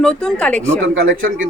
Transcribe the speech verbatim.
নতুন কালেকশন নতুন কালেকশন কিন্তু